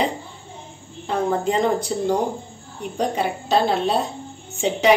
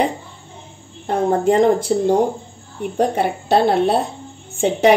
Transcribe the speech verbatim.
நாங்கள் மத்தியானம் வச்சுருந்தோம். இப்போ கரெக்டாக நல்லா செட் ஆகி